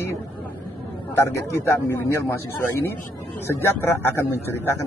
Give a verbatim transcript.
Target kita milenial mahasiswa ini, Sejahtera akan menceritakan